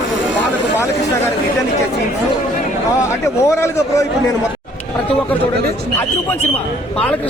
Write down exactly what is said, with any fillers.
వాళ్ళకు బాలకృష్ణ గారికి రిటర్న్ ఇచ్చే సీన్స్ అంటే ఓవరాల్ గా బ్రో ఇప్పుడు నేను ప్రతి ఒక్కరు చూడండి అద్భుతం సినిమా బాలకృష్ణ